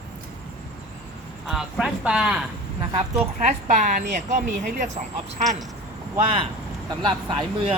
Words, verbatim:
crash bar นะครับตัว crash bar เนี่ยก็มีให้เลือกสอง option ว่าสำหรับสายเมือง